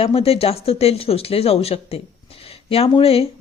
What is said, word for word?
त्यामध्ये जास्त तेल शोषले जाऊ शकते. यामुळे